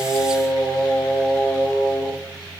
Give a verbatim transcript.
(no speech)